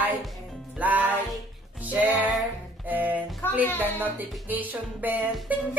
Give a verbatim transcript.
like, share, and click the notification bell. Ting, ting.